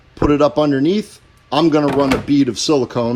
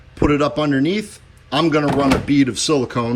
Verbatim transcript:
put it up underneath. I'm gonna run a bead of silicone